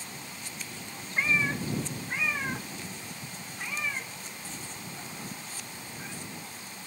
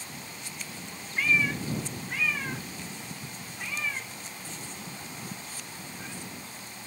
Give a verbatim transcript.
(no speech)